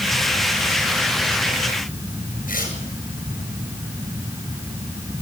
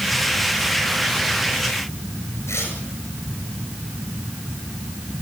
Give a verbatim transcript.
(no speech)